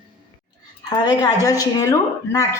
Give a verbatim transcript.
હવે ગાજર છીણેલું નાખી